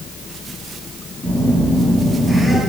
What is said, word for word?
(no speech)